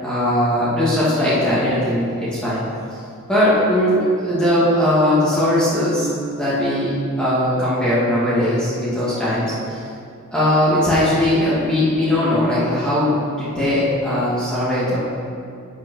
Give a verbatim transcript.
uh, do stuff like that, anything, it's fine. But mm, the uh, the sources that we uh, compare nowadays with those times, uh, it's actually uh, we we don't know like how did they uh, survive though.